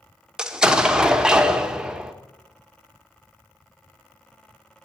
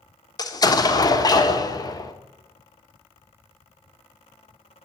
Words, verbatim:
(no speech)